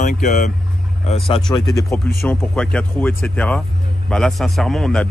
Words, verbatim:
Euh, ça a toujours été des propulsions, pourquoi quatre roues, et cetera. Bah là, sincèrement, on a